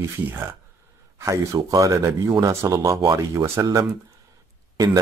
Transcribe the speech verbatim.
فيها، حيث قال نبينا صلى الله عليه وسلم: إن